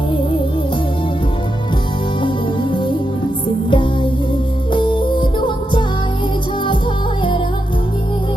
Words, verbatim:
(no speech)